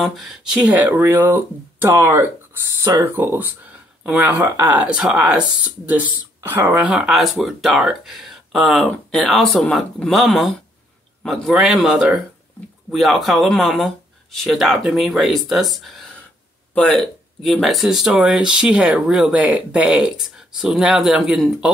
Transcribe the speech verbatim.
Um, she had real dark circles around her eyes. Her eyes, this, her and her eyes were dark. Um, and also my mama, my grandmother, we all call her mama. She adopted me, raised us. But getting back to the story, she had real bad bags. So now that I'm getting older,